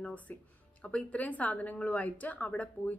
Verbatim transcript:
N O C. അപ്പോൾ ഇത്രയും സാധനങ്ങളുമായിട്ട് അവിടെ പോയി